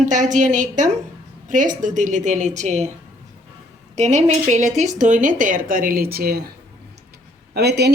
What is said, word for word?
તાજી અને એકદમ ફ્રેશ દૂધી લીધેલી છે, તેને મેં પહેલેથી જ ધોઈને તૈયાર કરેલી છે. હવે તેની